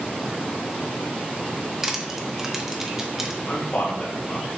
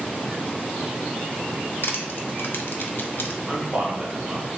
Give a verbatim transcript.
I'm fond of that.